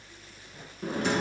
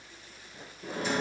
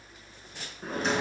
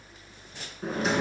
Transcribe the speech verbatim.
(no speech)